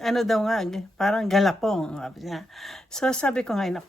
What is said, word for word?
ano daw nga, parang galapong. So sabi ko nga,